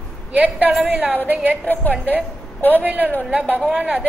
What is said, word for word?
எட்டளவிலாவது ஏற்றுக்கொண்டு கோவிலில் உள்ள பகவான் அது